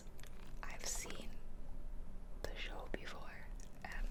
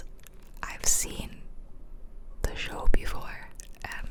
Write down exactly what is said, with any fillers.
I've seen the show before, and